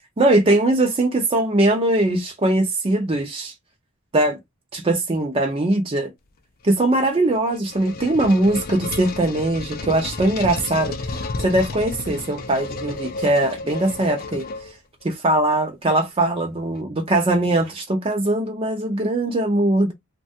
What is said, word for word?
Não, e tem uns assim que são menos conhecidos da, tipo assim, da mídia, que são maravilhosos também. Tem uma música do sertanejo que eu acho tão engraçada. Você deve conhecer, seu pai de Vivi, que é bem dessa época aí. Que fala, que ela fala do, do casamento. Estou casando, mas o grande amor.